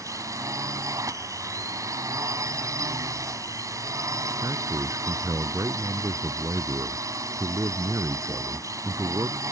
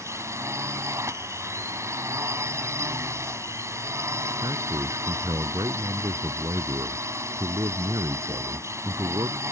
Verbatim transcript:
Factories compel great numbers of laborers to live near each other and to work